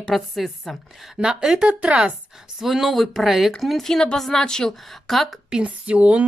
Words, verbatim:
процесса. На этот раз свой новый проект Минфин обозначил как пенсионный